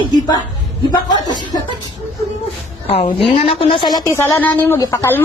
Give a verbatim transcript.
Di pa, di pa ko ito siya. Oh, dilingan ako na sa lati, sala na ni mo, gipakalma.